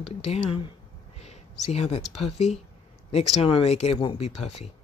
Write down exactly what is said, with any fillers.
Hold it down. See how that's puffy? Next time I make it, it won't be puffy.